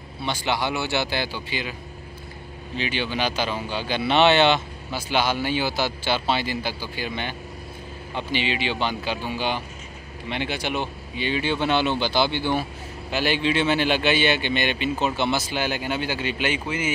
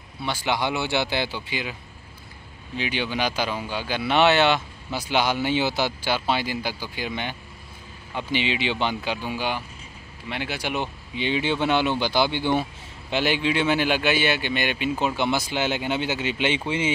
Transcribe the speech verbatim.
मसला हल हो जाता है तो फिर वीडियो बनाता रहूँगा। अगर ना आया, मसला हल नहीं होता चार पाँच दिन तक, तो फिर मैं अपनी वीडियो बंद कर दूँगा। तो मैंने कहा चलो ये वीडियो बना लूँ, बता भी दूँ। पहले एक वीडियो मैंने लगाई है कि मेरे पिन कोड का मसला है, लेकिन अभी तक रिप्लाई कोई नहीं